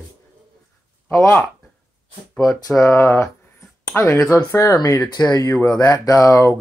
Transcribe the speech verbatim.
a lot. But uh, I think it's unfair of me to tell you, well, that dog